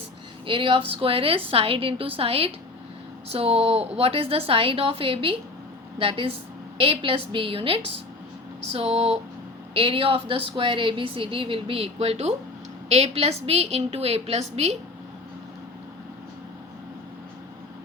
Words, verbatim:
Area of square is side into side. So what is the side of A B? That is A plus B units. So area of the square A B C D will be equal to A plus B into A plus B